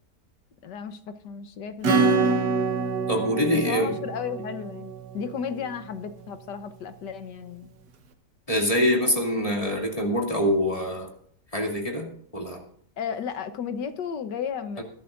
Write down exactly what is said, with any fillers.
لا مش فاكرة، مش جاية في دماغي. طب قولي لي بس هو ايه. مشهور قوي وحلو يعني، دي كوميديا انا حبيتها بصراحة في الافلام يعني. آه، زي مثلا آه، ريك اند مورت او آه، حاجه زي كده ولا؟ آه لا، كوميديته جاية